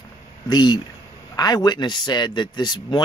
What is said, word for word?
The eyewitness said that this one